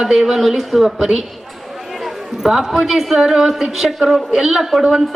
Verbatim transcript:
ದೇವನೊಲಿಸುವ ಪರಿ ಬಾಪೂಜಿ ಸರ್ ಶಿಕ್ಷಕರು ಎಲ್ಲ ಕೊಡುವಂತ